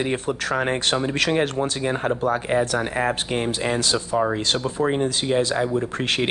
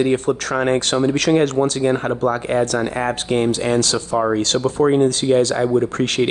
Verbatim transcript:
Video Fliptronics. So I'm going to be showing you guys once again how to block ads on apps, games, and Safari. So before you know this, you guys, I would appreciate